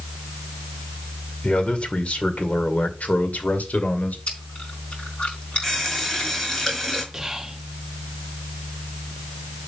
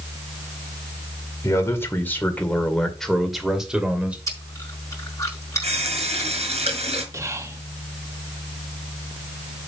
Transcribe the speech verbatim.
The other three circular electrodes rested on his...